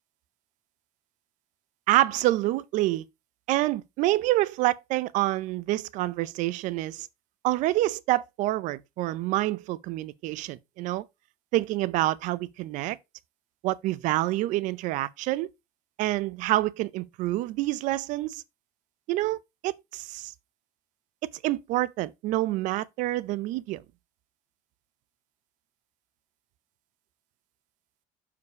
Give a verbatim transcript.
Absolutely. And maybe reflecting on this conversation is already a step forward for mindful communication, you know, thinking about how we connect, what we value in interaction, and how we can improve these lessons. You know, it's it's important no matter the medium.